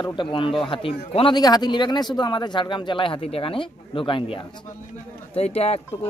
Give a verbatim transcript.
রুটে বন্ধ, হাতি কোনো দিকে হাতি লিবে না, শুধু আমাদের ঝাড়গ্রাম জেলায় হাতি এখানে ঢুকাই দেওয়া হচ্ছে। তো এইটা একটু